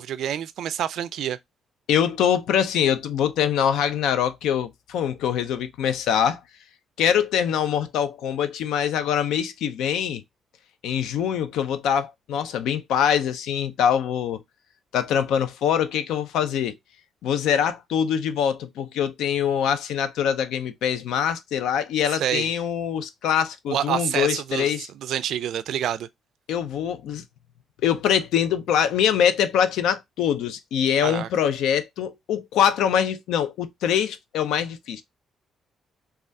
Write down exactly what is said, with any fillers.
videogame e começar a franquia? Eu tô pra assim, eu tô- vou terminar o Ragnarok, que eu, foi um que eu resolvi começar. Quero terminar o Mortal Kombat, mas agora mês que vem, em junho, que eu vou estar, nossa, bem em paz, assim, e tal, vou tá trampando fora, o que que eu vou fazer? Vou zerar todos de volta, porque eu tenho a assinatura da Game Pass Master lá, e ela Sei. tem os O clássicos a- um, dois, acesso dos, três. dos antigos, né? Tá ligado? Eu vou, eu pretendo, pla- minha meta é platinar todos, e é um Caraca. projeto, o quatro é o mais difícil, não, o três é o mais difícil.